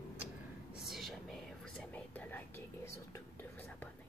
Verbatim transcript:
Si jamais vous aimez, de liker et surtout de vous abonner.